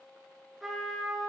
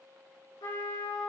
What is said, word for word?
(no speech)